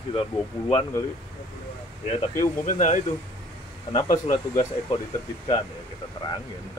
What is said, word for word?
sekitar dua puluhan kali. dua puluhan. Ya, tapi umumnya nah itu. Kenapa surat tugas Eko diterbitkan? Ya kita terangin.